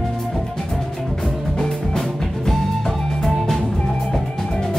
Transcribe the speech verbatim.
(no speech)